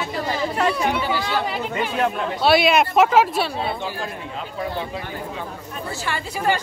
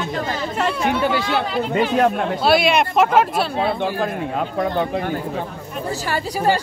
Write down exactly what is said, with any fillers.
ফটোর জন্য দরকার নেই, আপ করার দরকার নেই।